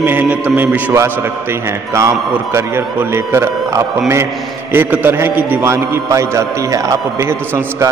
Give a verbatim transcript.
मेहनत में विश्वास रखते हैं। काम और करियर को लेकर आप में एक तरह की दीवानगी पाई जाती है। आप बेहद संस्कार